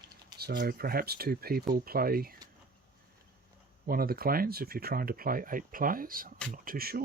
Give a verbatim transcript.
So perhaps two people play one of the clans if you're trying to play eight players. I'm not too sure.